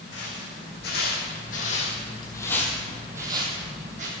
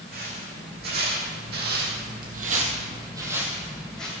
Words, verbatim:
(no speech)